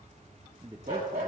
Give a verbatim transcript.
betul